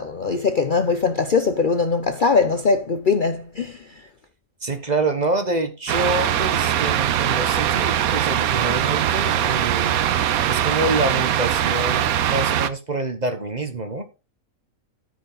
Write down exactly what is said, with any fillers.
Uno dice que no es muy fantasioso, pero uno nunca sabe, no sé, ¿qué opinas? Sí, claro, no, de hecho, pues en, en los X, pues originalmente eh, es como la mutación más o menos por el darwinismo, ¿no?